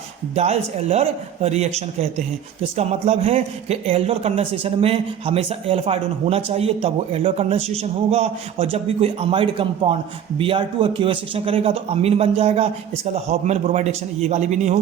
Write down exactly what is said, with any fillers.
Dials Elder reaction कहते हैं। तो इसका मतलब है कि एल्डर कंडेंसेशन में हमेशा अल्फा आयोडीन होना चाहिए, तब वो एल्डर कंडेंसेशन होगा। और जब भी कोई amide compound B are to और क्यू एस रिएक्शन करेगा तो अमीन बन जाएगा। इसका मतलब हॉफमैन ब्रोमाइड रिएक्शन ये वाली भी नहीं होगी।